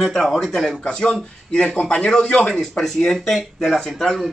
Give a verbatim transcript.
de Trabajadores de la Educación y del compañero Diógenes, presidente de la Central